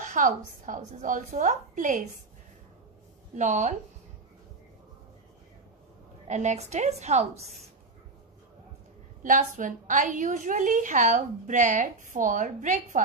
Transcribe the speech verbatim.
house. House is also a place. Lawn. And next is house. Last one. I usually have bread for breakfast.